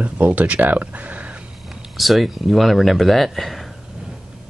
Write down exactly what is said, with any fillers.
voltage out. So you want to remember that.